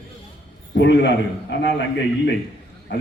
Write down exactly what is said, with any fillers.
சொல்கிறார்கள். ஆனால் அங்கே இல்லை.